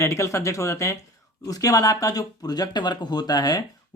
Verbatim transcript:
Practical subject हो जाते हैं। उसके बाद आपका जो प्रोजेक्ट वर्क होता है